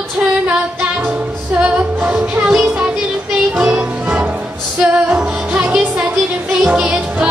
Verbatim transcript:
Turn up that so at least I didn't fake it, so I guess I didn't fake it.